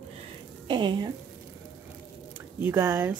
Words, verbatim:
And you guys,